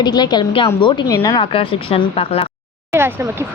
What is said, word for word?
கிளம்பிக்க அவங்க போட்டிங்கில் என்னென்ன Accra section பார்க்கலாம். நம்ம